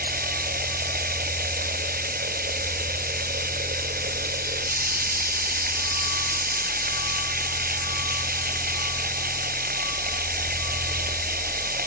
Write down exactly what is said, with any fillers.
(no speech)